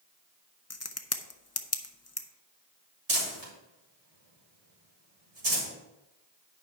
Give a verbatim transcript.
(no speech)